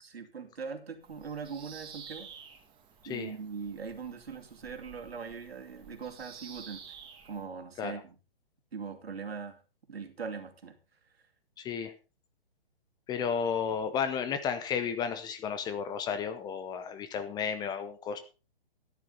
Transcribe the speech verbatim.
Sí, Puente Alto es, como, es una comuna de Santiago. Sí. Y ahí es donde suelen suceder lo, la mayoría de, de cosas así potentes. Como, no claro. sé, tipo problemas delictuales más que nada. Sí. Pero, va, no, no es tan heavy, va, no sé si conoces vos Rosario o has visto algún meme o algún coso.